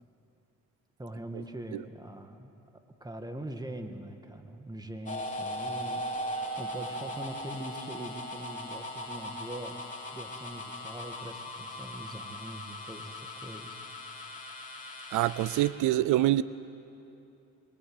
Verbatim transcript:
Então, realmente, a- o cara era um gênio, né, cara? Um gênio. Então, não pode faltar na playlist ali de quem gosta de uma boa criação musical, presta atenção nos arranjos, todas essas coisas. Ah, com certeza. Eu me